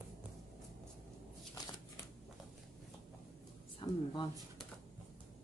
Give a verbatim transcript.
삼 번